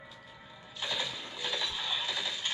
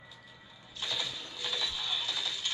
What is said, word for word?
(no speech)